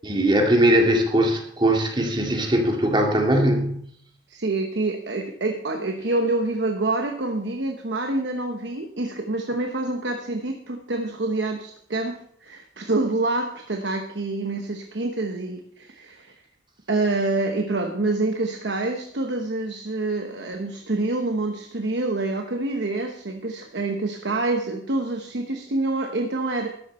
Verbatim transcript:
E é a primeira vez que ouço, que ouço que isso existe em Portugal também. Sim, aqui, a- a- olha, aqui onde eu vivo agora, como digo, em Tomar, ainda não vi, isso, mas também faz um bocado de sentido porque estamos rodeados de campo por todo o lado, portanto há aqui imensas quintas e, ah, e pronto, mas em Cascais, todas as, ah, no Estoril, no Monte Estoril, em Alcabides, em, Cas- em Cascais, todos os sítios tinham, então era